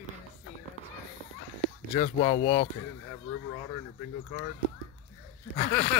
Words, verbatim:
You're gonna see, that's right. Just while walking. You didn't have river otter in your bingo card?